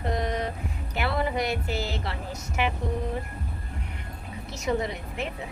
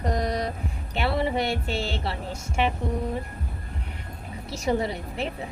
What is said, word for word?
কেমন হয়েছে গণেশ ঠাকুর, কি সুন্দর হয়েছে দেখেছো।